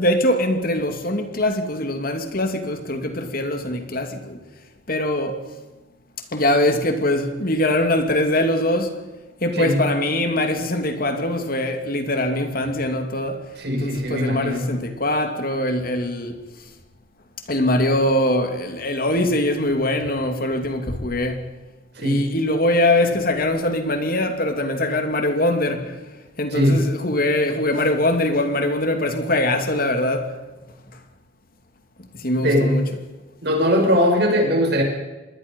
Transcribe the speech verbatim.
De hecho, entre los Sonic clásicos y los Marios clásicos, creo que prefiero los Sonic clásicos. Pero ya ves que pues migraron al tres D los dos. Y pues sí. Para mí Mario sesenta y cuatro pues fue literal mi infancia, ¿no? Todo. Sí, Entonces sí, pues el Mario sesenta y cuatro, el, el, el Mario, el, el Odyssey es muy bueno, fue el último que jugué. Sí. Y, y luego ya ves que sacaron Sonic Mania, pero también sacaron Mario Wonder. Entonces sí. jugué, jugué Mario Wonder, igual Mario Wonder me parece un juegazo, la verdad. Sí, me gustó sí. mucho. No, no lo he probado, fíjate, me gustaría